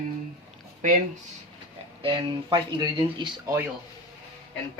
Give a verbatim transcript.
pens, and five ingredients is oil and